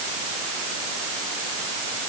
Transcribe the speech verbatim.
(no speech)